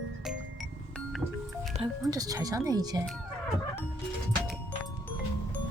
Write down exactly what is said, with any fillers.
아이고 혼자서 잘 자네 이제.